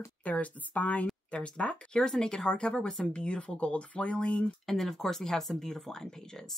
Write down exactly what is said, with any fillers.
There's the spine. There's the back. Here's a naked hardcover with some beautiful gold foiling. And then of course we have some beautiful end pages.